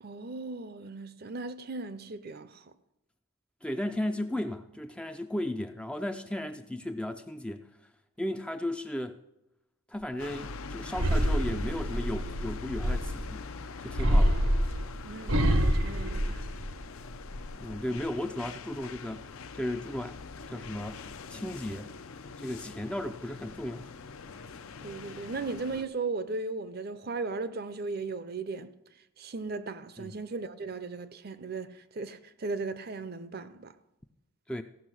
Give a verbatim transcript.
哦，原来是这样，那还是天然气比较好。对，但是天然气贵嘛，就是天然气贵一点，然后但是天然气的确比较清洁，因为它就是它反正就烧出来之后也没有什么有有毒有害的气体，就挺好的。嗯，挺有意思。嗯，对，没有，我主要是注重这个，就是注重叫什么清洁，这个钱倒是不是很重要。对对对，那你这么一说，我对于我们家这个花园儿的装修也有了一点新的打算，嗯，先去了解了解这个天，对不对？这个这个这个太阳能板吧。对，